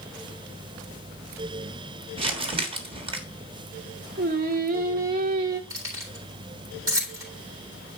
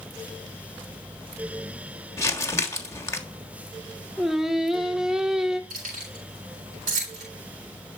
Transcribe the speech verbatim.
(no speech)